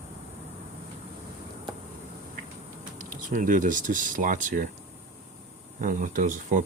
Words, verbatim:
What I'm gonna do, there's two slots here. I don't know if those are four